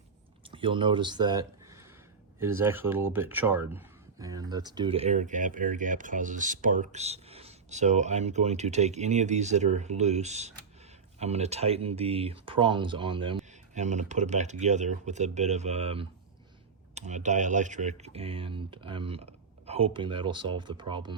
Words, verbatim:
you'll notice that it is actually a little bit charred, and that's due to air gap. Air gap causes sparks. So I'm going to take any of these that are loose, I'm going to tighten the prongs on them, and I'm going to put it back together with a bit of um, a dielectric, and I'm hoping that'll solve the problem.